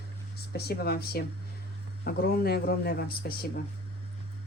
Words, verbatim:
Спасибо вам всем. Огромное-огромное вам спасибо.